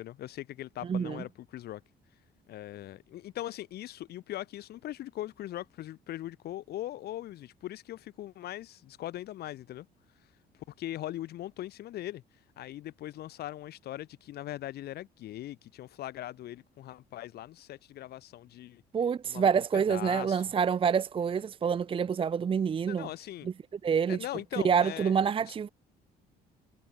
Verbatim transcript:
entendeu? Eu sei que aquele tapa uhum. não era pro Chris Rock. É, então, assim, isso, e o pior é que isso não prejudicou o Chris Rock, prejudicou o, o Will Smith. Por isso que eu fico mais, discordo ainda mais, entendeu? Porque Hollywood montou em cima dele. Aí depois lançaram uma história de que, na verdade, ele era gay, que tinham flagrado ele com um rapaz lá no set de gravação de... Putz, várias coisas, né? Lançaram várias coisas, falando que ele abusava do menino, não, assim, do filho dele. Não, tipo, então, criaram é... toda uma narrativa.